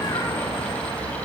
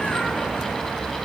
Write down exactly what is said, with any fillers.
(no speech)